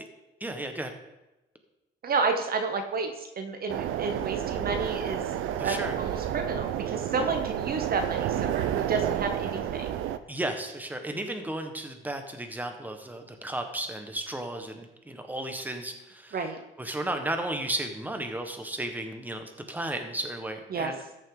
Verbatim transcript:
Yeah, yeah, go ahead. No, I just I don't like waste, and and and wasting money is For that's sure. almost criminal because someone can use that money somewhere who doesn't have anything. Yes, for sure. And even going to the back to the example of the, the cups and the straws and you know all these things, Right. which are not not only you saving money, you're also saving you know the planet in a certain way. And Yes.